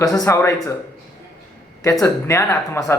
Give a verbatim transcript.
कसं सावरायचं त्याचं ज्ञान आत्मसात